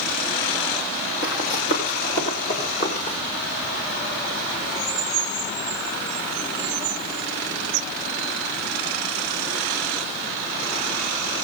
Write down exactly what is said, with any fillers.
(no speech)